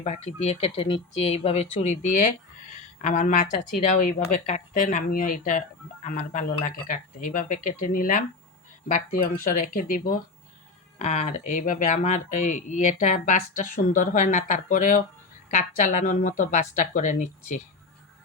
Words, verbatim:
বাটি দিয়ে কেটে নিচ্ছি এইভাবে ছুরি দিয়ে। আমার মা চাচিরাও এইভাবে কাটতেন, আমিও এটা আমার ভালো লাগে কাটতে। এইভাবে কেটে নিলাম, বাড়তি অংশ রেখে দিব। আর এইভাবে আমার এই ইয়েটা বাসটা সুন্দর হয় না, তারপরেও কাজ চালানোর মতো বাসটা করে নিচ্ছি।